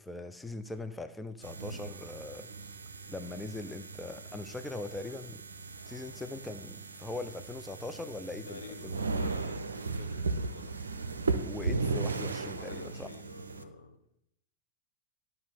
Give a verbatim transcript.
في سيزون سبعة في ألفين وتسعتاشر آه، لما نزل انت، انا مش فاكر هو تقريبا سيزون سبعة كان هو اللي في ألفين وتسعتاشر ولا ايه اللي في ألفين و8 في واحد وعشرين تقريبا صح؟